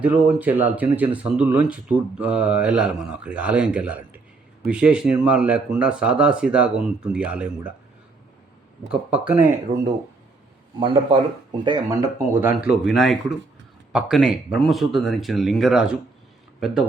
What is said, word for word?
మధ్యలోంచి వెళ్ళాలి, చిన్న చిన్న సందుల్లోంచి తూ వెళ్ళాలి మనం అక్కడికి ఆలయంకి వెళ్ళాలంటే. విశేష నిర్మాణం లేకుండా సాదాసీదాగా ఉంటుంది ఈ ఆలయం కూడా. ఒక పక్కనే రెండు మండపాలు ఉంటాయి. మండపం ఒక దాంట్లో వినాయకుడు, పక్కనే బ్రహ్మసూత్రం ధరించిన లింగరాజు, పెద్ద